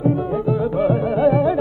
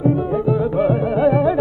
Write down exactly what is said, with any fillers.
(no speech)